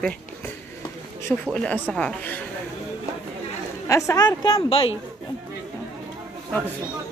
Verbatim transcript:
شوفوا الأسعار. أسعار كم بي؟